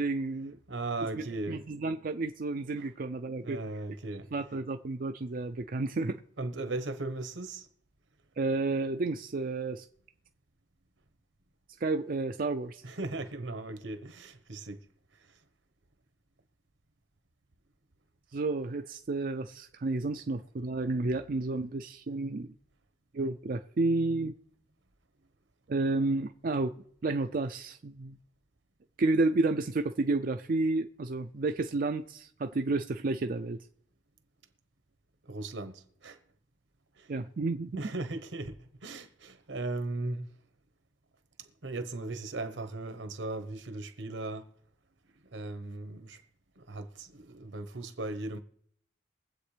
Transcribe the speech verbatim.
Deswegen ah, okay. ist das Land gerade nicht so in den Sinn gekommen, aber okay. Ah, okay. Vater ist auch im Deutschen sehr bekannt. Und äh, welcher Film ist es? Äh, Dings, äh, Sky, äh, Star Wars. Ja, genau, okay. Richtig. So, jetzt, äh, was kann ich sonst noch fragen? Wir hatten so ein bisschen Geografie. Ähm, ah, gleich noch das. Gehen wir wieder, wieder ein bisschen zurück auf die Geografie. Also, welches Land hat die größte Fläche der Welt? Russland. Ja. Okay. Ähm, jetzt eine richtig einfache, und zwar, wie viele Spieler ähm, hat beim Fußball jedem